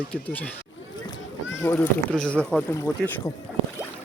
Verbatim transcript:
Які дуже воду тут, друзі, заходимо в водичку.